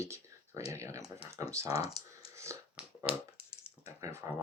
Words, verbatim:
Ça va y aller, regardez, on va faire comme ça. Hop, hop. Donc après il faut avoir